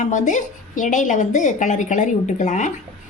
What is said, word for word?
நம்ம வந்து இடையில வந்து கிளறி கிளறி விட்டுக்கலாம்.